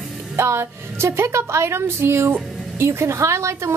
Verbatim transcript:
Uh, to pick up items, you you can highlight them with